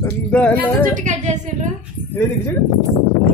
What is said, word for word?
జుట్టు కట్ చేసిండ్రు.